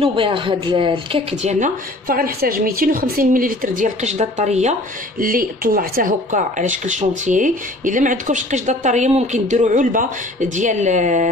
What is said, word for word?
نوبه هاد الكيك ديالنا. فغنحتاج مئتين وخمسين مليلتر ديال القشده الطريه اللي طلعتها هكا على شكل شونتيي. الا ما عندكمش القشده الطريه ممكن ديروا علبه ديال